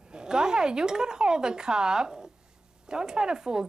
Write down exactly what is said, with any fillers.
Go ahead, you can hold the cup. Don't try to fool